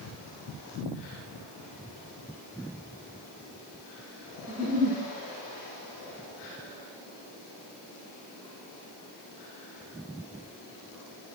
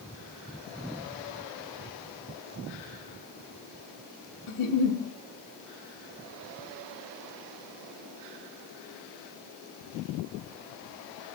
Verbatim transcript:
(no speech)